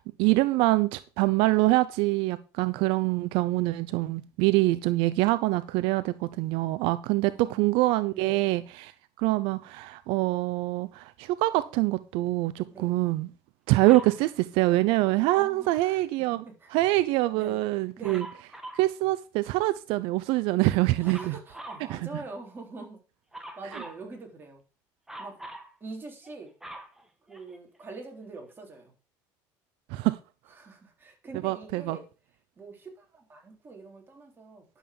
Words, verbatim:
이름만 반말로 해야지 약간 그런 경우는 좀 미리 좀 얘기하거나 그래야 되거든요. 아, 근데 또 궁금한 게 그러면 어 휴가 같은 것도 조금 자유롭게 쓸 수 있어요. 왜냐면 항상 해외 기업 해외 기업은 그 크리스마스 때 사라지잖아요. 없어지잖아요, 걔네들. 아, 맞아요. 맞아요. 여기도 그래요. 막 이 주씩 그 관리자분들이 없어져요. 근데 대박, 대박. 이게 뭐 휴가가 많고 이런 걸 떠나서